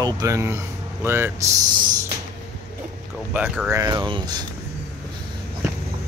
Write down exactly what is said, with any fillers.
Open. Let's go back around.